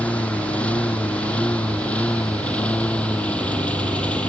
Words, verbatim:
(no speech)